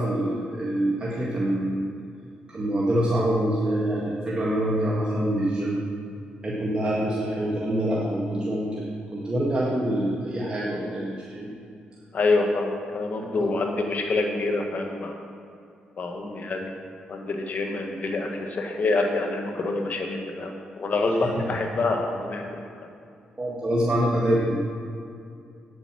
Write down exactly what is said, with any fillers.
ال الأكل كان كان معضلة صعبة بالنسبة لي، يعني الفكرة إن أنا أرجع مثلًا من الgym آكل بقى أكل صحّي والكلام ده لأ، ما كنتش باعمل كده، كنت بارجع آكل أي حاجة organic فاهم؟ أيوه فاهمك، أنا برضه عندي مشكلة كبيرة فاهم، باقوم يعني وأنزل الgym يعملوا لي أكل صحّي أرجع ألاقي مكرونة بشاميل فاهم، وأنا غصب عني باحبها برضه يعني ف آه، أنت غصب عنك هتاكل.